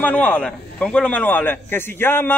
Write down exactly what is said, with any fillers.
manuale, con quello manuale che si chiama